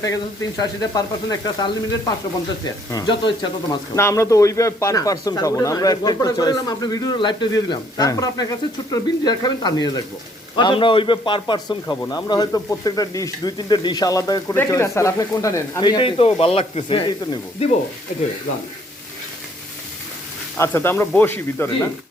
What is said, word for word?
Package হচ্ছে তিনশো আশি টাকা পার পারসন, একটা আনলিমিটেড পাঁচশো পঞ্চাশ টাকা, যত ইচ্ছা তত মাছ খাবো না। আমরা তো ওইভাবে পার পারসন খাবো না, আমরা গল্পটা করলাম, আপনি ভিডিও লাইভটা দিয়ে দিলাম, তারপর আপনার কাছে ছোট্ট বিল যা খাবেন তা নিয়ে রাখবো। আমরা ওইভাবে পার পারসন খাবো না, আমরা হয়তো প্রত্যেকটা ডিশ দুই তিনটা ডিশ আলাদা করে চয়েস স্যার আপনি কোনটা নেন, এটাই তো ভালো লাগতেছে, এটাই তো নেব দিব, এটাই জান। আচ্ছা তো আমরা বসি ভিতরে না?